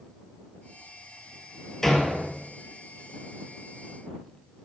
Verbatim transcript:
(no speech)